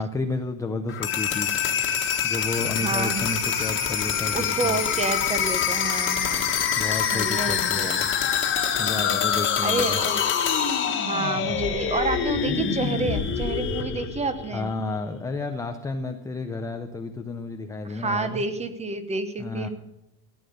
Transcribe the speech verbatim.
आखिरी में तो ज़बरदस्त होती थी जब वो अनिता उसको कैद कर लेता है, उसको कैद कर लेते हैं। बहुत सही करती है, मज़ा आ जाता है। हाँ मुझे भी। और आपने वो देखी चेहरे चेहरे मूवी देखी है आपने? हाँ अरे यार लास्ट टाइम मैं तेरे घर आया था तभी तो तूने मुझे दिखाई दी ना। हाँ देखी थी देखी थी।